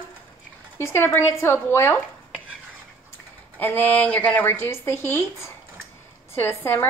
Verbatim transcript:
just going to bring it to a boil. And then you're going to reduce the heat to a simmer.